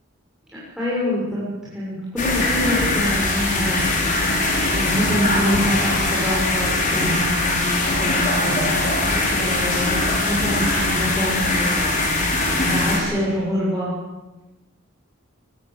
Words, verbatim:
أيوه بالضبط، كانت كل الناس كنا بنعملها. يعني مثلًا أول مرة أحضر رقصة كان كنت آآ مثلًا نجاح عاشر غُربة.